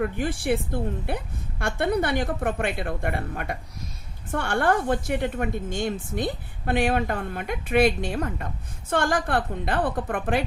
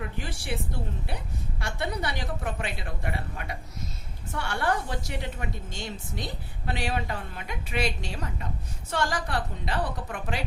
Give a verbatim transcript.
Produce చేస్తూ ఉంటే అతను దాని యొక్క ప్రొపరైటర్ అవుతాడు అనమాట. సో అలా వచ్చేటటువంటి నేమ్స్ని మనం ఏమంటాం అనమాట, ట్రేడ్ నేమ్ అంటాం. సో అలా కాకుండా ఒక ప్రొపరైటర్